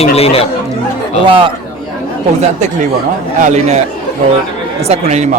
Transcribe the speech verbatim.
လေးနဲ့ဟိုကပုံစံအသက်ကလေးပေါ့နော်အဲ့ဒါလေးနဲ့ဟို၂၉ရက်နေ့မှာ